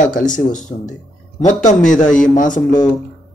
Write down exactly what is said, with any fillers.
కలిసి వస్తుంది. మొత్తం మీద ఈ మాసంలో